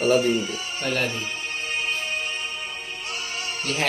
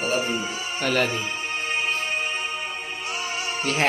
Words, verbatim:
Aladdin को Aladdin